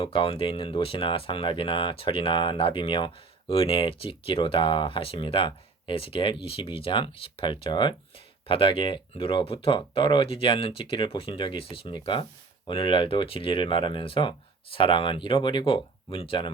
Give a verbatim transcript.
가운데 있는 노시나 상납이나 철이나 납이며 은에 찢기로다 하십니다. 에스겔 이십이 장 십팔 절. 바닥에 눌어붙어 떨어지지 않는 찢기를 보신 적이 있으십니까? 오늘날도 진리를 말하면서 사랑은 잃어버리고 문자는